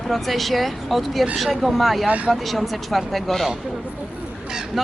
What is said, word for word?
w procesie od pierwszego maja dwa tysiące czwartego roku. No